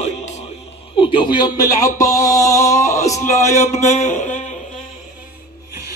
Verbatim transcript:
وقف يم العباس لا يمنى